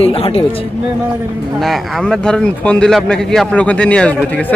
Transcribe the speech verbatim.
হাটে হচ্ছে না। আমরা ধরেন ফোন দিলে আপনাকে কি আপনার ওখান থেকে নিয়ে আসবে, ঠিক আছে?